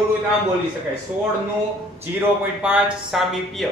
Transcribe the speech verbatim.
આમ બોલી શકાય સોળ નું ઝીરો પોઈન્ટ પાંચ સામીપ્ય